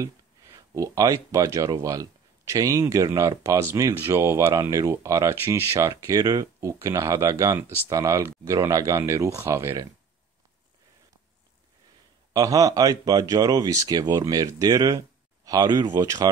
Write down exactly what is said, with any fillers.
ու այդ պատճառով չէին գրնար բազմիլ ժողովարաններու առաջին շարքերը ու գնահատական ստանալ գրոնականներու խավերեն։ Ահա այդ պատճառով իսկ է, որ մեր Տերը հարյուր ոչխար